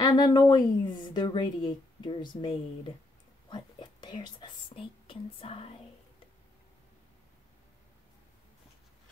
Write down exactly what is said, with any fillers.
and the noise the radiators made. What if there's a snake inside?